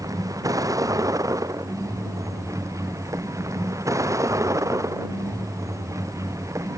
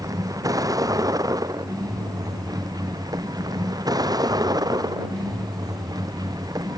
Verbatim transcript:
(no speech)